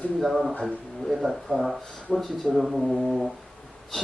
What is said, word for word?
생기다가 아이고 애가 다 어찌 저러고